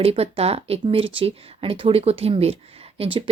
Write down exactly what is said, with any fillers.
कढीपत्ता, एक मिरची आणि थोडी कोथिंबीर यांची